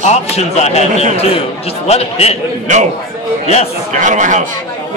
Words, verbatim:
options I had there too. Just let it hit. No. Yes. Get out of my house.